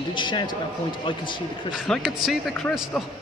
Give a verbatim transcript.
Did you shout at that point, I can see the crystal? I could see the crystal.